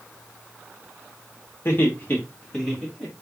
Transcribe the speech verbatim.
(no speech)